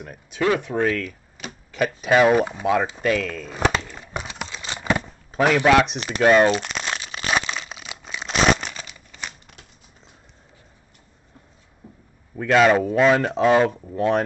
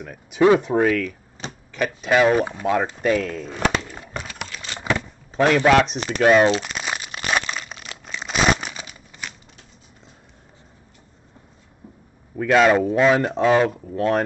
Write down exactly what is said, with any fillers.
in it. Two of three, Ketel Marte. Plenty of boxes to go. We got a one of one.